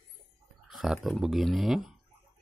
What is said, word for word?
Satu begini,